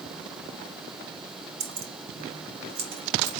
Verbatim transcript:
(no speech)